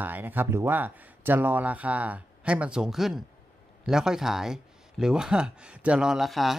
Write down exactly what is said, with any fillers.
ขายนะครับหรือว่าจะรอราคาให้มันสูงขึ้นแล้วค่อยขายหรือว่าจะรอราคา